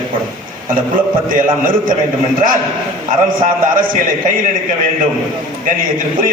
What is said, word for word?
ஏற்படும். அந்த குழப்பத்தை எல்லாம் நிறுத்த வேண்டும் என்றால் அறம் சார்ந்த அரசியலை கையில் எடுக்க வேண்டும். கண்ணியத்திற்குரிய